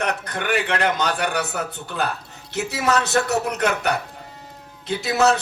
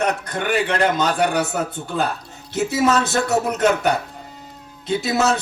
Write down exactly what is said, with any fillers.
खरे गड्या माझा रस्ता चुकला. किती माणसं कबूल करतात, किती माणसं